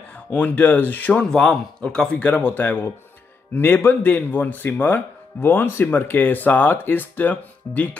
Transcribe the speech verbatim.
und äh, schon warm और काफ़ी गर्म होता है वो. Neben den Wohnzimmer Wohnzimmer के साथ ist die